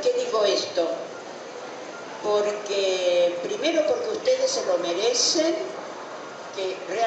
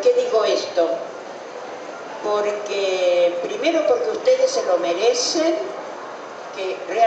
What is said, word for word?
qué digo esto? Porque, primero, porque ustedes se lo merecen, que realmente